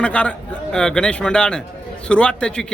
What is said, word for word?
गणेश मंडळानं सुरुवात त्याची